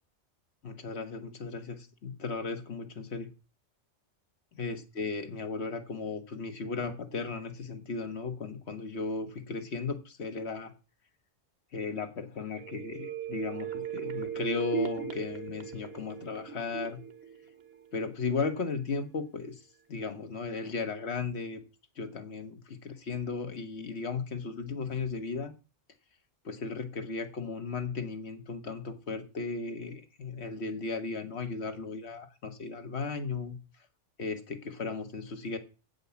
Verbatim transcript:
Muchas gracias, muchas gracias. Te lo agradezco mucho, en serio. Este, mi abuelo era como, pues, mi figura paterna en este sentido, ¿no? Cuando cuando yo fui creciendo, pues, él era, eh, la persona que, digamos, este, me crió, que me enseñó cómo a trabajar, pero, pues, igual con el tiempo, pues, digamos, ¿no? Él ya era grande, yo también fui creciendo y digamos que en sus últimos años de vida, pues, él requería como un mantenimiento un tanto fuerte, el del día a día, ¿no? Ayudarlo a ir a, no sé, ir al baño, este, que fuéramos en su silla